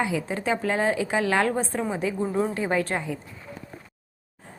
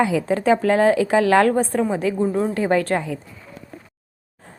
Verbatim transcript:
आहेत तर ते आपल्याला एका लाल वस्त्रामध्ये गुंडळून ठेवायचे आहेत.